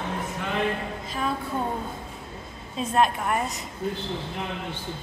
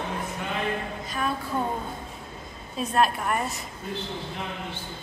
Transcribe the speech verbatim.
How cool is that, guys? This is not just the